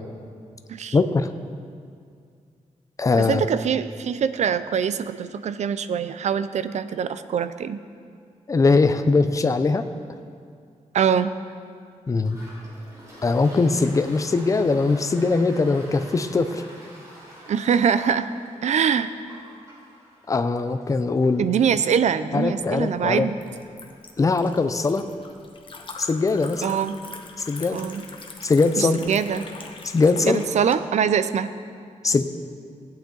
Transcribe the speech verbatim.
ممكن. بس انت كان في في فكرة كويسة كنت بتفكر فيها من شوية، حاول ترجع كده لأفكارك تاني. اللي هي بمشي عليها. اه. مم. آه ممكن سجادة، مش سجادة، ما مش سجادة متر ما تكفيش طفل. آه ممكن نقول. اديني أسئلة اديني عرفت أسئلة، أنا عرفت بعد. عرفت لها علاقة بالصلاة. سجادة مثلا. اه. سجادة. اه. سجادة مش صلاة. سجادة. سجادة سجادة صلاة. صلاة، أنا عايزة اسمها. سج...